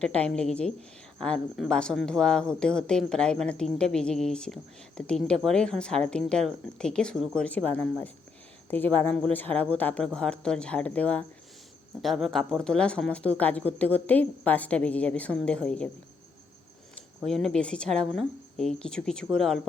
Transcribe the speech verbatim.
Time লেগে যায়। আর বাসন ধোয়া হতে হতে প্রায় মানে তিনটা বেজে গিয়েছিল। তো তিনটে পরে এখন সাড়ে তিনটার থেকে শুরু করেছি বাদাম ভাজ। তো এই যে বাদামগুলো ছাড়াবো, তারপর ঘর তোর ঝাড় দেওয়া, তারপর কাপড় তোলা, সমস্ত কাজ করতে করতেই পাঁচটা বেজে যাবে, সন্ধে হয়ে যাবে। ওই জন্য বেশি ছাড়াবো না, এই কিছু কিছু করে অল্প